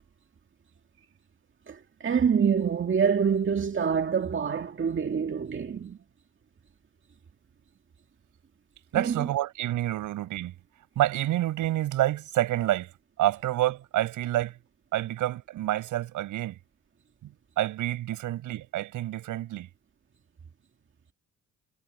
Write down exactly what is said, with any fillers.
And you know, we are going to start the part two daily routine. Let's talk about evening ru- routine. My evening routine is like second life. After work, I feel like I become myself again. I breathe differently, I think differently.